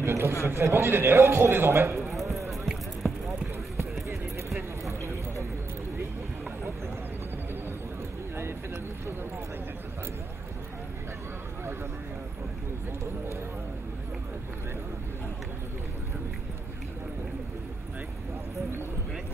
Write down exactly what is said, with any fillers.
Le top secret Bandit Daniel, on retrouve désormais.